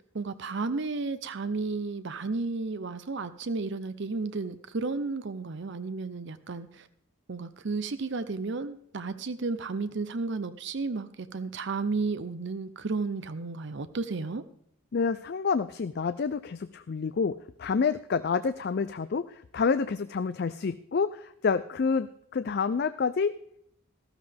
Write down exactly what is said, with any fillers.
뭔가 밤에 잠이 많이 와서 아침에 일어나기 힘든 그런 건가요? 아니면은 약간 뭔가 그 시기가 되면 낮이든 밤이든 상관없이 막 약간 잠이 오는 그런 경우인가요? 어떠세요? 네. 상관없이 낮에도 계속 졸리고 밤에 그러니까 낮에 잠을 자도 밤에도 계속 잠을 잘 수 있고 진짜 그 그다음 날까지